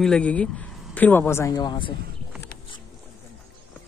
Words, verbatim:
लगेगी फिर वापस आएंगे वहां से।